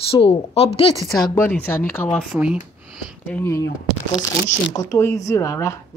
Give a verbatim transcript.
So update tá gbọ́ ní ta ní ká wá fún yín ẹ̀yin èèyàn because kò ń ṣe nǹkan tó easy rárá